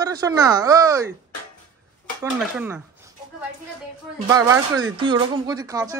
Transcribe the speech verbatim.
আরে শোন না, ওই শোন না শোন না, বার বার করে দি। তুই ওরকম করছিস কাছে